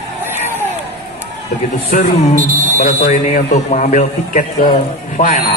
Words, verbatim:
Begitu seru pada sore ini untuk mengambil tiket ke final.